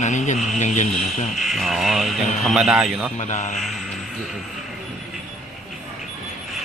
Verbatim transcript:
อันนี้เย็นยังเย็นอยู่นะเพื่อนอ๋อยังธรรมดาอยู่เนาะธรรมดา